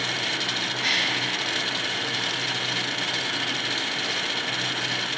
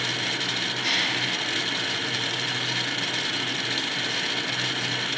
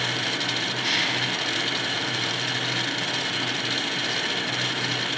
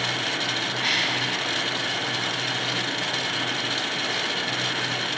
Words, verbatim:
(no speech)